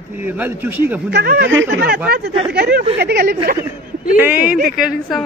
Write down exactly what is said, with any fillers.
ما تشوفيها فوق كمان ما تفاتت هتقرر كل كده قلبت ايه انت كده